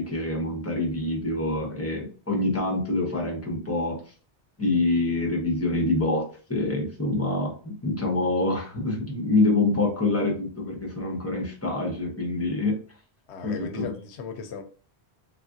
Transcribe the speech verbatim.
Che montare i video e ogni tanto devo fare anche un po' di revisioni di bozze, insomma, diciamo, mi devo un po' accollare tutto perché sono ancora in stage, quindi Ah, ok, quindi capito. diciamo che sta